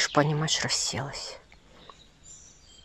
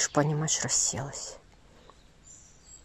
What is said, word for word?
Понимаешь, расселась.